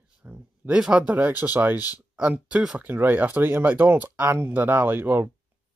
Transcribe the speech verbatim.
They've had their exercise, and too fucking right, after eating McDonald's and Denali, or